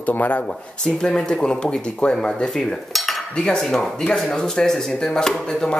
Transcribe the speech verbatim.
tomar agua, simplemente con un poquitico de más de fibra. Diga si no, diga si no, si ustedes se sienten más contentos, más